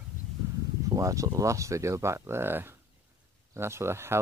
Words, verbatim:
from where I took the last video back there. And that's where the hell